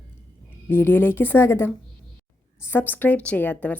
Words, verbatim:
വീഡിയോയിലേക്ക് സ്വാഗതം. സബ്സ്ക്രൈബ് ചെയ്യാത്തവർ